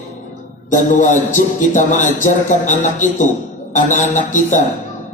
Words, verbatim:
dan wajib kita mengajarkan anak itu, anak-anak kita